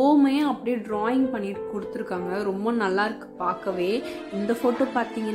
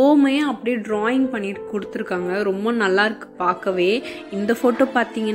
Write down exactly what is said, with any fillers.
ஓமையை அப்படியே டிராயிங் பண்ணி கொடுத்துருக்காங்க. ரொம்ப நல்லா இருக்கு பார்க்கவே. இந்த ஃபோட்டோ பார்த்தீங்கன்னா